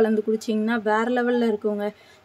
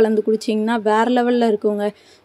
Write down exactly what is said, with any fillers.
கலந்து குடிச்சிங்கன்னா வேறு லெவலில் இருக்குங்க.